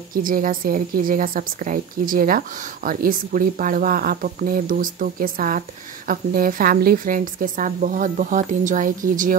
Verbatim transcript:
कीजिएगा, शेयर कीजिएगा, सब्सक्राइब कीजिएगा। और इस गुड़ी पाड़वा आप अपने दोस्तों के साथ, अपने फैमिली फ्रेंड्स के साथ बहुत बहुत एंजॉय कीजिए।